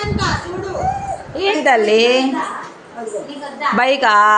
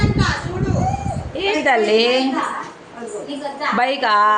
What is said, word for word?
ఏంటి తల్లి బైకా?